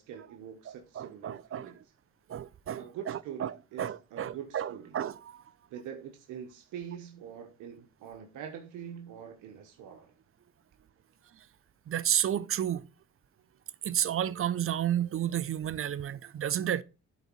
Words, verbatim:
can evoke such similar feelings. A good story is a good story, whether it's in space or in on a battlefield or in a swamp. That's so true. It's all comes down to the human element, doesn't it?